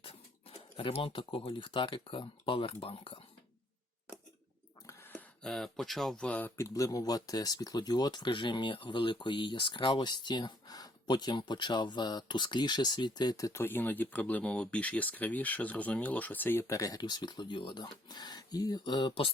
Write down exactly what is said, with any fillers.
ремонт такого ліхтарика павербанка. Почав підблимувати світлодіод в режимі великої яскравості, потім почав тускліше світити, то іноді проблимував більш яскравіше. Зрозуміло, що це є перегрів світлодіода. І